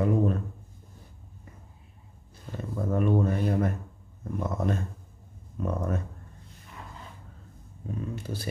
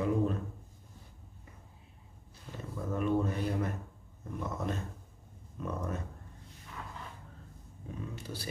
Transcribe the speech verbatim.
lu này, mở Zalo này anh em này, mở này, mở này, tôi sẽ